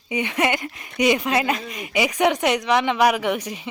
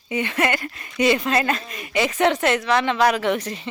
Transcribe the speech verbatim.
एफाय ना एक्सरसाइज वाना बार गौरी